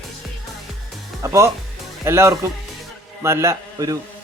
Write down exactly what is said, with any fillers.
അപ്പോൾ എല്ലാവർക്കും നല്ല ഒരു